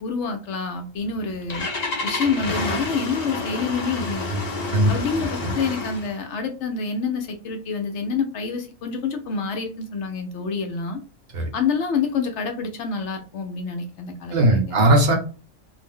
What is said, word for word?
உருவாக்கலாம் அப்படின்னு ஒரு விஷயம் வந்ததுனால நான் எந்த ஒரு செயலிலுமே இல்ல. அப்படிங்கிற பட்சத்தில எனக்கு அந்த அடுத்து அந்த என்னென்ன செக்யூரிட்டி வந்தது, என்னென்ன பிரைவசி கொஞ்சம் கொஞ்சம் இப்ப மாறியிருக்குன்னு சொன்னாங்க என் தோழி எல்லாம். சரி. அதெல்லாம் வந்து கொஞ்சம் கடைப்பிடிச்சா நல்லாயிருக்கும் அப்படின்னு நினைக்கிறேன் அந்த இல்லங்க. காலகட்டங்கள்ல. அரசா